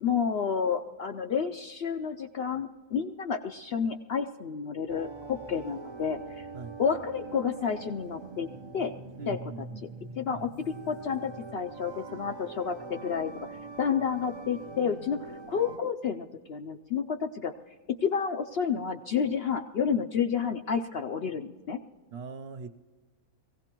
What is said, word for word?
もう、あの、練習の時間、みんなが一緒にアイスに乗れるホッケーなので、はい、お若い子が最初に乗っていって、ちっちゃい子たち、うん、一番おちびっこちゃんたち最初で、その後小学生ぐらいとか、だんだん上がっていって、うちの高校生の時はね、うちの子たちが一番遅いのはじゅうじはん、夜のじゅうじはんにアイスから降りるんですね。あ